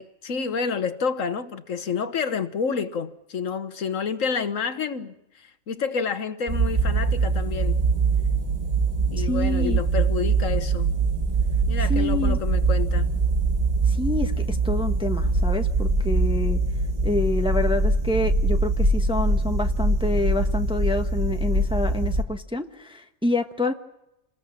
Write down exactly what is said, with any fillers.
Sí, bueno, les toca, ¿no? Porque si no pierden público, si no, si no limpian la imagen, viste que la gente es muy fanática también. Y bueno, y Sí, los perjudica eso. Mira qué loco lo sí, que me cuenta. sí, es que es todo un tema, ¿sabes? Porque eh, la verdad es que yo creo que sí son, son bastante, bastante odiados en, en esa, en esa cuestión. Y actual,